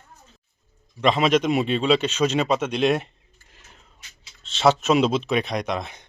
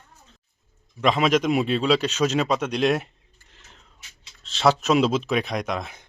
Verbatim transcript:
ব্রাহ্মা জাতের মুরগিগুলোকে সজনে পাতা দিলে স্বাচ্ছন্দ্য বোধ করে খায় তারা।